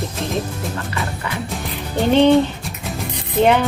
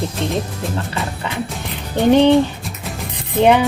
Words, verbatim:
dipilit dimakarkan. Ini yang